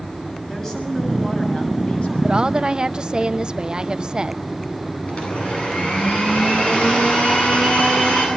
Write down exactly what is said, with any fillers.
There's some little water down the base. But all that I have to say in this way I have said.